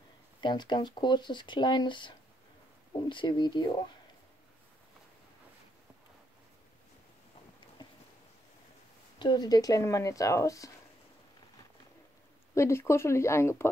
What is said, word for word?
Ganz, ganz kurzes, kleines Umziehvideo. So sieht der kleine Mann jetzt aus. Richtig kuschelig eingepackt.